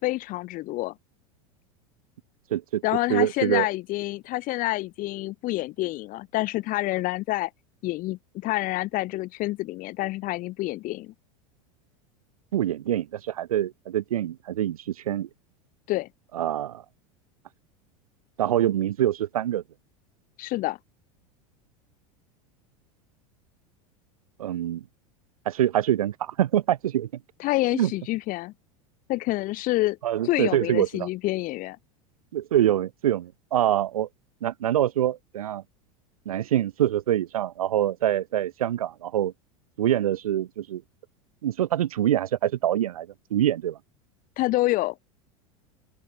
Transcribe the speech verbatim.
非常之多。这这然后他现在已经，他现在已经不演电影了，但是他仍然在演艺，他仍然在这个圈子里面，但是他已经不演电影了。不演电影，但是还在还在电影还在影视圈里。对。呃，然后又名字又是三个字。是的。嗯，还是还是有点卡，还是有点卡。他演喜剧片，他可能是最有名的喜剧片演员。最有名，最有名啊！我难难道说怎样？男性四十岁以上，然后在在香港，然后主演的是就是，你说他是主演还是还是导演来着？主演对吧？他都有。